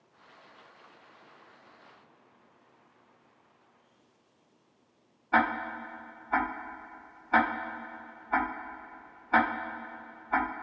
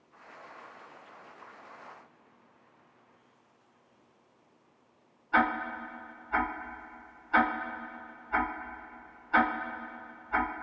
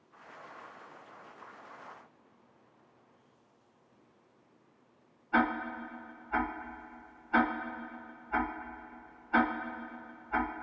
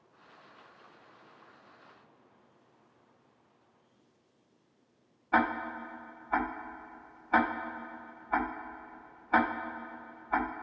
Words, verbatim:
(no speech)